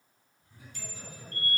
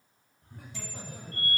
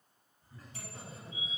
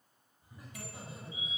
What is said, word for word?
(no speech)